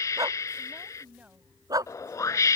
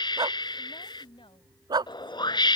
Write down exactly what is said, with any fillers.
No, no.